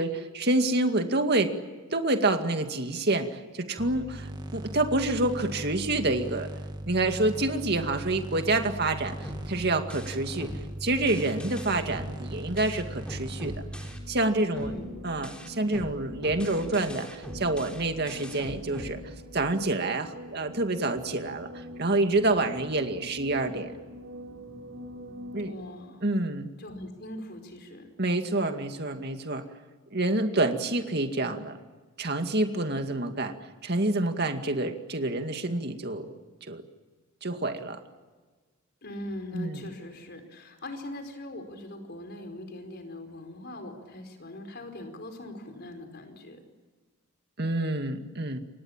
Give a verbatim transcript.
身心会都会都会到那个极限，就撑不，它不是说可持续的一个。你看，说经济哈，说一国家的发展，它是要可持续。其实这人的发展也应该是可持续的。像这种啊，像这种连轴转的，像我那段时间，也就是早上起来，呃，特别早起来了，然后一直到晚上夜里十一二点。嗯嗯，就很辛苦，其实。没错儿，没错儿，没错儿。人短期可以这样的，长期不能这么干。长期这么干，这个这个人的身体就就就毁了。嗯，那确嗯实是。而且现在其实我会觉得国内有一点点的文化我不太喜欢，就是它有点歌颂苦难的感觉。嗯嗯。